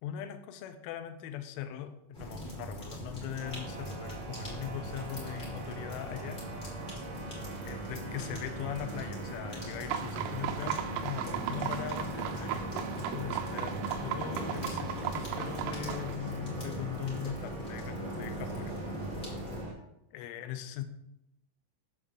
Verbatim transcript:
Una de las cosas es claramente ir al cerro, no, mo- no recuerdo el nombre del cerro, pero es como el único cerro de notoriedad allá, eh, del que se ve toda la playa, o sea, llegáis suficientemente alto como para tener donde se te da una foto en ese cerro de, de cuando uno está, de, Ca- de Capura. Eh, en ese sen-